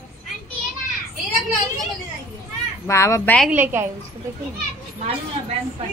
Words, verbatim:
बाबा bag लेके आए उसको देखिए मालूम है बैग पर